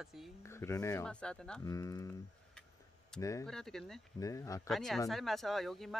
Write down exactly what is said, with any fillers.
그러네요. 삶았어야 되나? 음, 네. 그래야 되겠네. 네, 아깝지만. 아니야, 삶아서 여기만